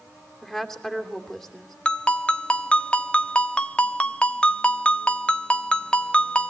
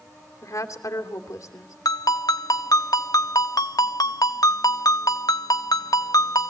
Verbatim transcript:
Perhaps utter hopelessness.